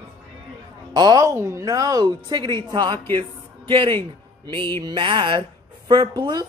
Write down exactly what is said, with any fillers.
Oh no, TikTok is getting me mad for blue